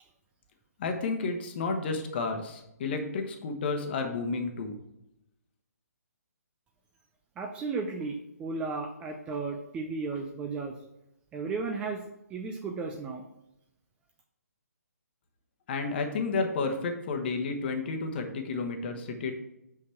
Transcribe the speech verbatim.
I think it's not just cars. Electric scooters are booming too. Absolutely. Ola, Ather, T V S, Bajaj. Everyone has E V scooters now. And I think they're perfect for daily twenty to thirty kilometer city